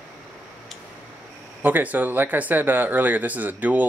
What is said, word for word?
Okay, so like I said uh, earlier, this is a dual